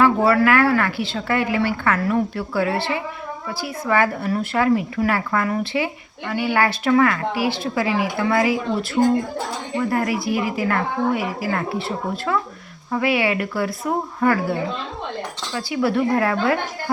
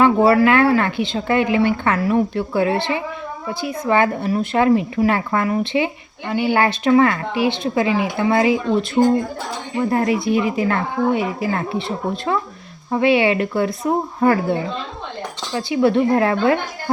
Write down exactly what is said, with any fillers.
ગોળ ના નાખી શકાય એટલે મેં ખાંડનો ઉપયોગ કર્યો છે। પછી સ્વાદ અનુસાર મીઠું નાખવાનું છે અને લાસ્ટમાં ટેસ્ટ કરીને તમારે ઓછું વધારે જે રીતે નાખવું હોય એ રીતે નાખી શકો છો। હવે એડ કરશું હળદર, પછી બધું બરાબર